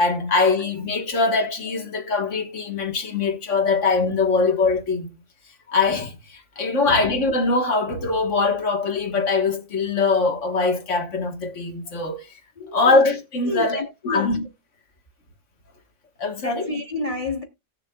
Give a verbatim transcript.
and I made sure that she is in the kabaddi team, and she made sure that I'm in the volleyball team. I, you know, I didn't even know how to throw a ball properly, but I was still uh, a vice captain of the team. So all these things are like That's fun. I'm sorry. that's really nice.